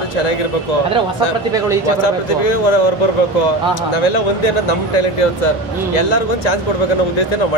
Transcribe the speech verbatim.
ಚೆನ್ನಾಗಿರ್ಬೇಕು ಅಂದ್ರೆ ಹೊಸ ಪ್ರತಿಭೆಗಳು ಹೊಸ ಪ್ರತಿಭೆ ಹೊರ ಬರಬೇಕು ನಾವೆಲ್ಲ ಒಂದೇ ಅನ್ನೋದು ನಮ್ ಟ್ಯಾಲೆಂಟ್ ಇರುತ್ತೆ ಸರ್ ಎಲ್ಲರಿಗೂ ಒಂದು ಚಾನ್ಸ್ ಕೊಡ್ಬೇಕನ್ನೋ ಉದ್ದೇಶ ನಾವು